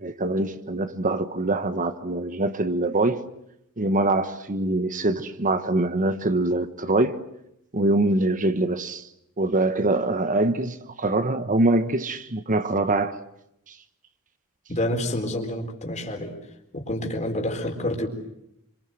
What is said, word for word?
تمارين تمرينات الظهر كلها مع تمرينات الباي، يوم ألعب فيه صدر مع تمرينات التراي، ويوم للرجل بس. وبقى كده أأجز أقررها أو ما أجزش، ممكن أقررها عادي. ده نفس النظام اللي انا كنت ماشي عليه، وكنت كمان بدخل كارديو